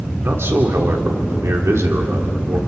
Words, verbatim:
Not so, however, when the mere visitor of a more